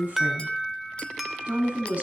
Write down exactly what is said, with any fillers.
friend. Don't even whisper.